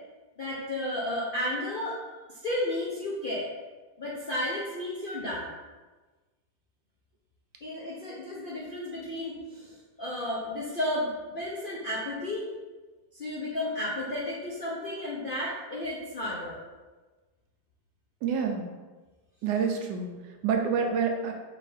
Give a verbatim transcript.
that uh, anger still means you care, but silence means you're done. It's a, just the difference between uh, disturbance and apathy. So you become apathetic to something and that hits harder. Yeah, that is true. But where, where